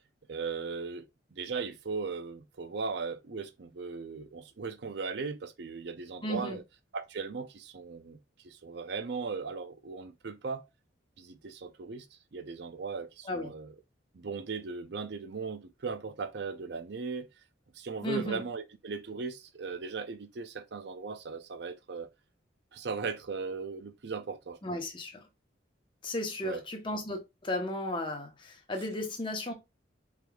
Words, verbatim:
Heu, déjà il faut, heu, faut voir, heu, où est-ce qu'on veut on s où est-ce qu'on veut aller parce qu'il y a des Mmh endroits, mh. heu, actuellement qui sont qui sont vraiment, heu, alors où on ne peut pas visiter sans touristes. Il y a des endroits qui Ah sont, oui. heu, bondés de blindés de monde, peu importe la période de l'année. Donc si on veut Mmh mh. vraiment éviter les touristes, heu, déjà éviter certains endroits, ça ça va être, heu, ça va être, heu, le plus important, je Ouais, pense. c'est sûr. C'est sûr. Ouais. Tu penses notamment à à des destinations